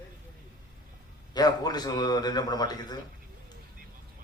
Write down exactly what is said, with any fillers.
ஏன் போலீஸ் என்ன பண்ண மாட்டேங்குது?